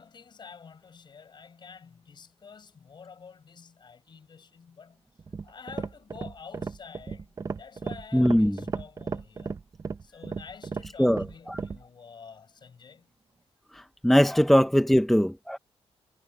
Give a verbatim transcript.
things I want to share. I can discuss more about this I T industries, but I have to go outside. That's why I will Hmm. stop over here. So nice to talk Sure. with you, uh, Sanjay. Nice to talk with you too.